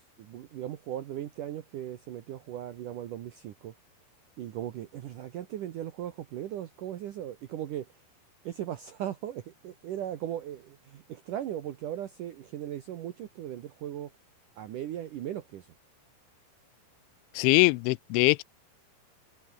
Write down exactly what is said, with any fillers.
digamos, jugador de veinte años que se metió a jugar, digamos, al dos mil cinco. Y como que, ¿es verdad que antes vendían los juegos completos? ¿Cómo es eso? Y como que ese pasado e- e- era como eh, extraño, porque ahora se generalizó mucho esto de vender juegos a media y menos que eso. Sí, de, de hecho.